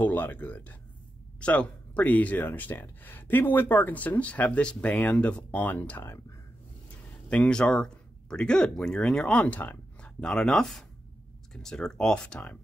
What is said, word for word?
whole lot of good. So, pretty easy to understand. People with Parkinson's have this band of on time. Things are pretty good when you're in your on time. Not enough, it's considered off time.